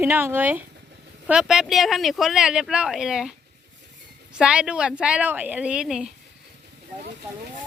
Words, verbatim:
พี่น้องเอ้ยเพิ่มแป๊บเดียวทั้งนี้คนแล้วเรียบร้อยเลยสายด่วนสายร้อยอันนี้นี่